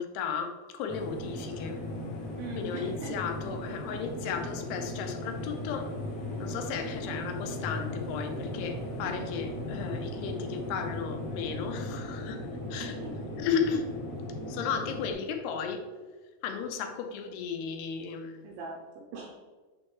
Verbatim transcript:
Realtà con le modifiche. Quindi ho Mh. iniziato eh, ho iniziato spess ceh soprattutto non so se ceh è una costante poi, perché pare che, ehm, i clienti che pagano meno sono anche quelli che poi hanno un sacco più di mhmm Esatto.